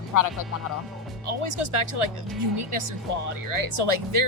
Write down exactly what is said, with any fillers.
product like One Huddle? Always goes back to like uniqueness and quality, right? So like there